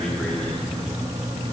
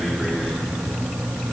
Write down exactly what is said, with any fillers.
Breathe in.